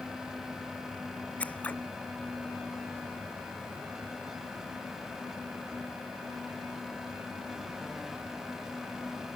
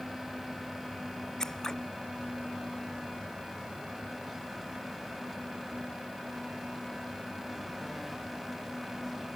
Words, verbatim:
(no speech)